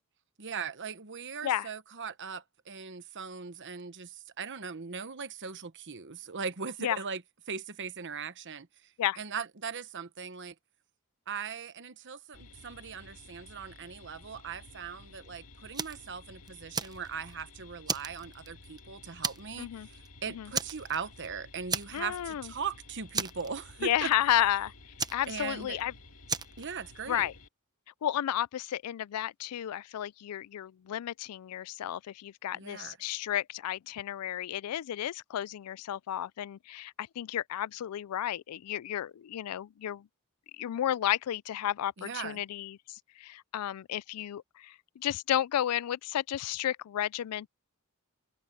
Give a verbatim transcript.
Yeah, like, we are Yeah. so caught up in phones and just, I don't know, no, like, social cues, like, with, Yeah. like, face-to-face interaction, Yeah. and that that is something, like, I and until some somebody understands it on any level, I've found that, like, putting myself in a position where I have to rely on other people to help me, Mhm. it Mhm. puts you out there, and you have to Mm. talk to people. Yeah. And Absolutely, I've yeah, it's great. Right. Well, on the opposite end of that too, I feel like you're you're limiting yourself if you've got this Yeah. strict itinerary. It is it is closing yourself off, and I think you're absolutely right. Uh, You're you're you know you're you're more likely to have Yeah. opportunities um, if you just don't go in with such a strict regimen